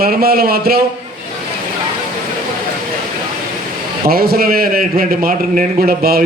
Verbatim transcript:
ధర్మాలు మాత్రం అవసరమే అనేటువంటి మాటను నేను కూడా భావి